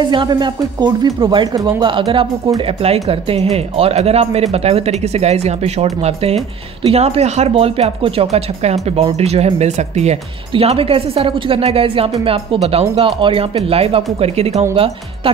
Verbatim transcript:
यहाँ पे मैं आपको एक कोड भी प्रोवाइड करवाऊंगा। अगर आप वो कोड अप्लाई करते हैं और अगर आप मेरे बताए हुए तरीके से गाइज यहाँ पे शॉट मारते हैं तो यहाँ पे हर बॉल पे आपको चौका छक्का यहाँ पे बाउंड्री जो है मिल सकती है। तो यहाँ पे कैसे सारा कुछ करना है गाइज यहाँ पे मैं आपको बताऊंगा और यहाँ पे लाइव आपको करके दिखाऊंगा